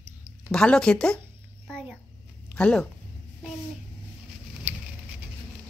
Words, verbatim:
ভালো খেতে? ভালো।